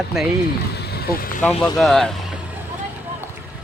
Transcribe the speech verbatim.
નહીં હુકમ વગર.